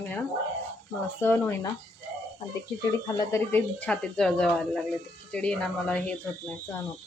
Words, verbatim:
ना मला सहन होईना आणि ते खिचडी खाल्लं तरी ते छातीत जळजळ व्हायला लागले. ते खिचडी ना मला हेच होत नाही, सहन होत.